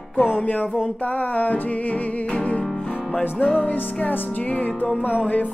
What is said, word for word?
come à vontade, mas não esquece de tomar o refrigerante.